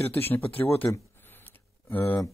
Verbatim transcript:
Періодичні патріоти